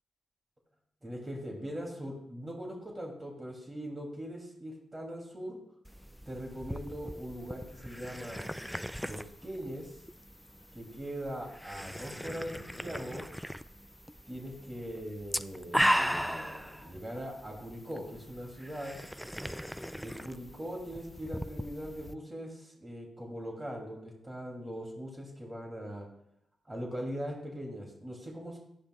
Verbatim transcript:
Tienes que irte bien al sur. No conozco tanto, pero si no quieres ir tan al sur, te recomiendo un lugar que se llama Los Queñes, que queda a dos horas de Santiago. Tienes que llegar a, a Curicó, que es una ciudad. En Curicó tienes que ir al terminal de buses eh, como local, donde están los buses que van a, a localidades pequeñas. No sé cómo